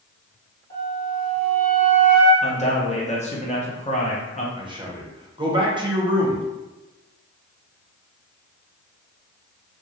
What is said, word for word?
Undoubtedly, that supernatural cry. Um I shouted. "Go back to your room!"